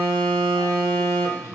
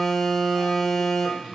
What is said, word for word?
(no speech)